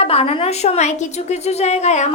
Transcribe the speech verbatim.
বানানোর সময় কিছু কিছু জায়গায়